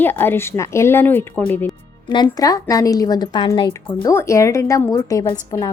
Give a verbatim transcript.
ಅರಿಶಿನ ಎಲ್ಲನೂ ಇಟ್ಕೊಂಡಿದ್ದೀನಿ. ನಂತರ ನಾನಿಲ್ಲಿ ಒಂದು ಪ್ಯಾನ್ನ ಇಟ್ಕೊಂಡು ಎರಡರಿಂದ ಮೂರು ಟೇಬಲ್ ಸ್ಪೂನ್